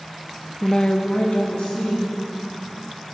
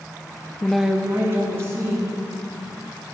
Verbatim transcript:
When I arrived on the scene,